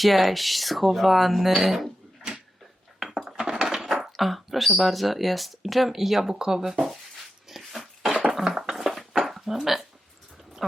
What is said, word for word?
gdzieś schowany. A, proszę bardzo, jest dżem jabłkowy. O, mamy.